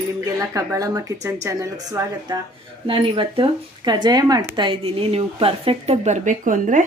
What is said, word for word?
ನಿಮಗೆಲ್ಲ ಕಬಾಳಮ್ಮ ಕಿಚನ್ ಚಾನಲ್ಗೆ ಸ್ವಾಗತ. ನಾನಿವತ್ತು ಕಜ್ಜಾಯ ಮಾಡ್ತಾಯಿದ್ದೀನಿ. ನೀವು ಪರ್ಫೆಕ್ಟಾಗಿ ಬರಬೇಕು ಅಂದರೆ